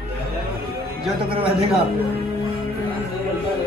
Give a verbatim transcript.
जो तो करवा देगा।